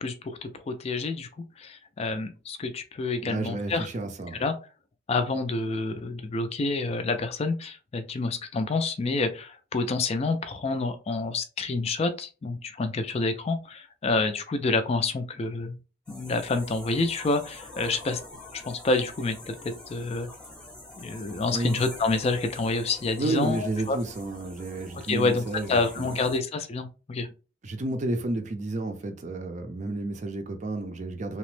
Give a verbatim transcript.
plus pour te protéger du coup. Hem, ce que tu peux Ouais, je également vais faire réfléchir à ça, dans ce ouais. cas-là, avant de de bloquer, heu, la personne, heu, dis-moi ce que tu en penses, mais heu, potentiellement prendre en screenshot, donc tu prends une capture d'écran, heu, du coup de la conversation que la femme t'a envoyée, tu vois? Heu, je sais pas s je pense pas du coup, mais tu as peut-être, heu heu, un Oui. screenshot d'un message qu'elle t'a envoyé aussi il y a Oui, dix non, mais ans, je les tu ai vois? tous, hein, j'ai j'ai OK, tous mes ouais, donc ça, messages, tu as heu vraiment gardé ça, c'est bien. OK. j'ai tout mon téléphone depuis dix ans en fait, heu, même les messages des copains, donc j'ai je garde vraim